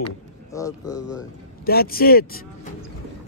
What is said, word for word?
That's it.